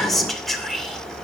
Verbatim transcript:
Just a dream.